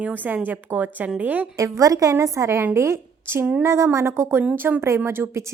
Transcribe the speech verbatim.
News అని చెప్పుకోవచ్చండి. ఎవరికైనా సరే అండి, చిన్నగా మనకు కొంచెం ప్రేమ చూపించి